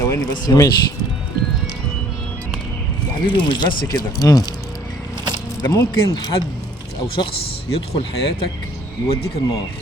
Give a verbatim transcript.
ثواني بس يا ماشي يا حبيبي. ومش بس كده، ده ممكن حد او شخص يدخل حياتك يوديك النار.